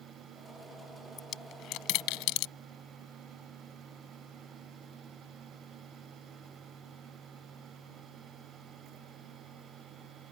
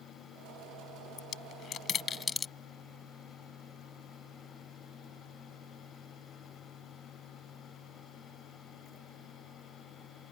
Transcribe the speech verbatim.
(no speech)